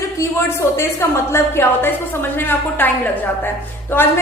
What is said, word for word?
जो कीवर्ड्स होते हैं इसका मतलब क्या होता है, इसको समझने में आपको टाइम लग जाता है। तो आज मैं